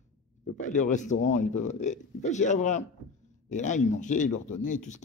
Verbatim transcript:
Il ne peut pas aller au restaurant, il peut, il peut chez Abraham. Et là, il mangeait, il leur donnait tout ce